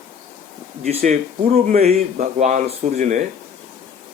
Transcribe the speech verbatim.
जिसे पूर्व में ही भगवान सूर्य ने